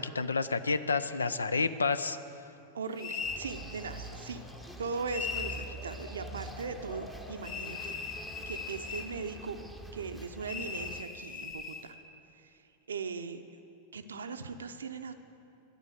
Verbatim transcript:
quitando las galletas, las arepas. Horrible, sí, tenaz, sí, y todo eso me lo está quitando. Y aparte de todo, imagínense que este médico, que es una eminencia aquí en Bogotá, eh, que todas las frutas tienen